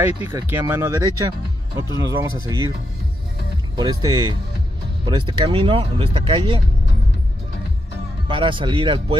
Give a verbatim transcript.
aquí a mano derecha. Nosotros nos vamos a seguir por este por este camino, por esta calle, para salir al pueblo.